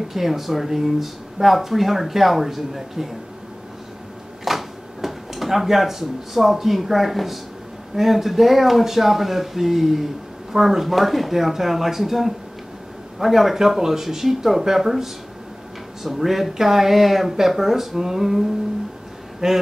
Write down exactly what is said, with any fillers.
can of sardines, about three hundred calories in that can. I've got some saltine crackers, and today I went shopping at the farmer's market downtown Lexington. I got a couple of shishito peppers, some red cayenne peppers, mm,